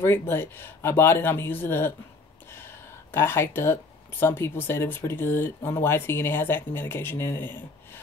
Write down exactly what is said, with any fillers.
it, but I bought it. I'm going to use it up. Got hyped up. Some people said it was pretty good on the Y T, and it has acne medication in it.